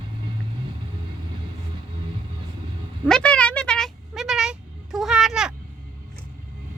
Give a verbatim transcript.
ไม่เป็นไรไม่เป็นไรไม่เป็นไรทูฮาร์ดละ